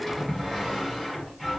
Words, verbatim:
(no speech)